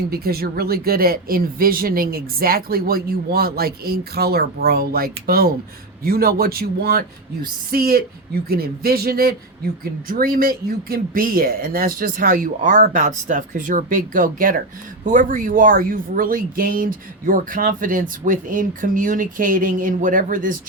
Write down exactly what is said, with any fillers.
because you're really good at envisioning exactly what you want, like in color, bro. Like, boom. You know what you want. You see it. You can envision it. You can dream it. You can be it. And that's just how you are about stuff, because you're a big go-getter. Whoever you are, you've really gained your confidence within communicating in whatever this